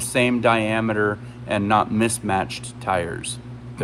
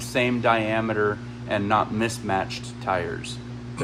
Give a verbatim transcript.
same diameter and not mismatched tires.